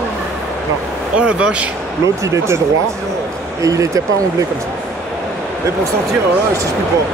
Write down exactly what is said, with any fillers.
Non. Oh la vache. L'autre il était droit et il n'était pas anglais comme ça. Mais pour sortir, là, je t'explique pas.